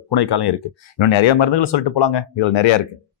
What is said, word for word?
புனை காலம் இருக்குது. இன்னும் நிறைய மருந்துகள் சொல்லிட்டு போகலாங்க, இதில் நிறையா இருக்குது.